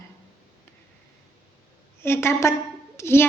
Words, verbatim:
dapat ya